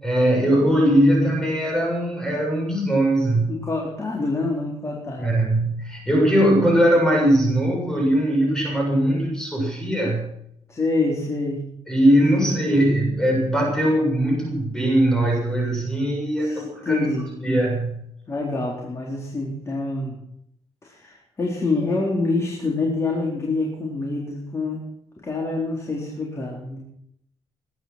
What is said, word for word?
É, eu- Olivia também era um, era um dos nomes. Um cotado, né? Um nome cotado. É. Eu que eu, quando eu era mais novo, eu li um livro chamado Mundo de Sofia Sei, sei. e não Sei. sei, é, bateu muito bem em nós dois assim e acabou ficando em Entendi. Sofia. Legal, pô. Mas assim, então. Enfim, é um misto, né? De alegria com medo, com. Cara, eu não sei explicar.